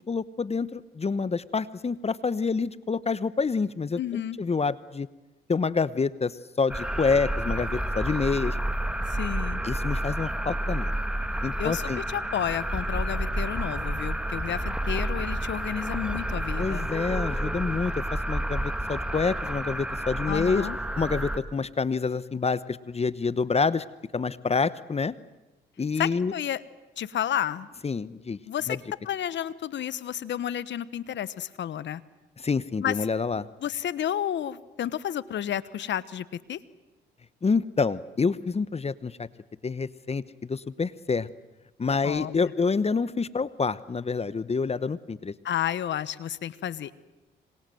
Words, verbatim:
colocou dentro de uma das partes, assim, pra fazer ali de colocar as roupas íntimas. Eu sempre Uhum. tive o hábito de ter uma gaveta só de cuecas, uma gaveta só de meias. Sim. Isso me faz uma falta danada. Então, Eu assim super te apoio a comprar o gaveteiro novo, viu, porque o gaveteiro ele te organiza muito a vida. Pois é, ajuda muito. Eu faço uma gaveta só de cuecas, uma gaveta só de meias, Aham. uma gaveta com umas camisas, assim, básicas para o dia a dia dobradas, que fica mais prático, né. Sabe que que eu E ia te falar? Sim, diz, Você dá que tá dicas. planejando tudo isso, você deu uma olhadinha no Pinterest, você falou, né. Sim, sim, dei uma Mas olhada lá. você deu tentou fazer o projeto com o ChatGPT? Então, eu fiz um projeto no ChatGPT recente que deu super certo, mas eu Olha. eu ainda não fiz para o quarto, na verdade, eu dei olhada no Pinterest. Ah, eu acho que você tem que fazer.